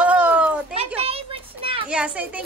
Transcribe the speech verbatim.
Oh, thank you. My favorite snack. Yeah, say thank you.